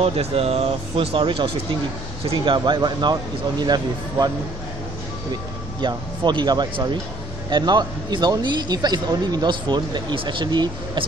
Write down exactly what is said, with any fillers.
There's the phone storage of sixteen gigabyte. Right now it's only left with one, wait, yeah, four gigabyte. Sorry, and now it's the only. In fact, it's the only Windows phone that is actually as